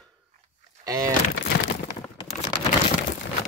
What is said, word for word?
And